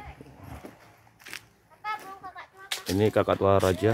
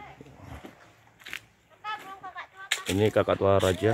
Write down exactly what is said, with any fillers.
Ini kakak tua raja.